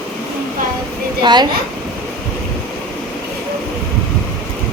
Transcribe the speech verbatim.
আর